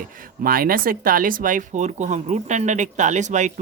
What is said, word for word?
minus इकतालीस by four को हम रूट अंडर इकतालीस बाई टू